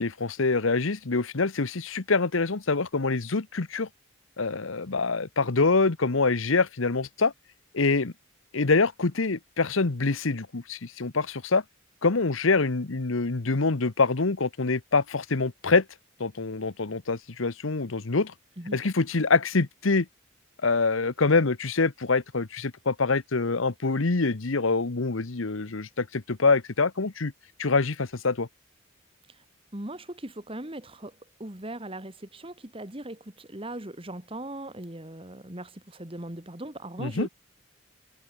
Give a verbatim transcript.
les Français réagissent, mais au final, c'est aussi super intéressant de savoir comment les autres cultures, heu, bah, pardonnent, comment elles gèrent finalement ça et et d'ailleurs côté personnes blessées du coup, si si on part sur ça, comment on gère une une, une demande de pardon quand on n'est pas forcément prête dans ton dans ton dans ta situation ou dans une autre? Mmh mh. Est-ce qu'il faut-il accepter, heu, quand même, tu sais, pour être, tu sais, pour pas paraître, heu, impoli et dire, heu: «Bon vas-y, heu, je je t'accepte pas» et cetera? Comment tu tu réagis face à ça toi? Moi, je trouve qu'il faut quand même être ouvert à la réception, quitte à dire: «Écoute, là, je j'entends et heu, merci pour cette demande de pardon. En revanche, Mmh je mh.